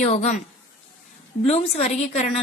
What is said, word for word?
యోగం బ్లూమ్స్ వర్గీకరణ